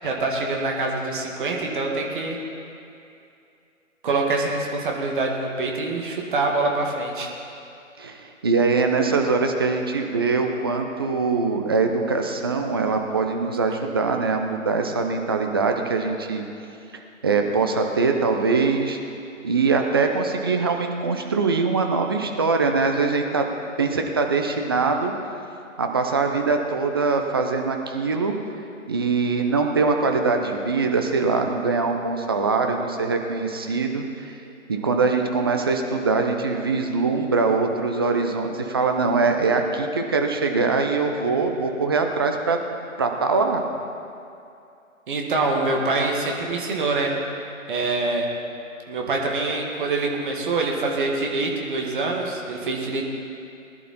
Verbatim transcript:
Já tá chegando na casa dos cinquenta, então eu tenho que colocar essa responsabilidade no peito e chutar a bola para frente. E aí é nessas horas que a gente vê o quanto a educação ela pode nos ajudar, né, a mudar essa mentalidade que a gente é, possa ter, talvez, e até conseguir realmente construir uma nova história, né? Às vezes a gente tá, pensa que está destinado a passar a vida toda fazendo aquilo e não ter uma qualidade de vida, sei lá, não ganhar um bom salário, não ser reconhecido. E quando a gente começa a estudar, a gente vislumbra outros horizontes e fala, não, é, é aqui que eu quero chegar e eu vou, vou correr atrás para estar tá lá. Então, meu pai sempre me ensinou, né? É, meu pai também, quando ele começou, ele fazia direito dois anos, ele fez direito